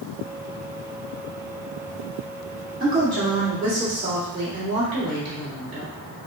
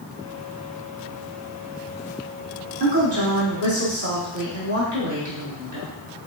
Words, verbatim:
Uncle John whistled softly and walked away to the window.